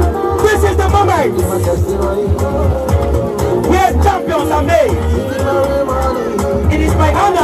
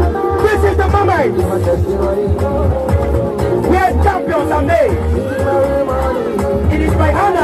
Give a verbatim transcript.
This is the moment where champions are made. It is my honor.